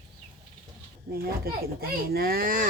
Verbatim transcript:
นี่ฮะก็กินแต่นะ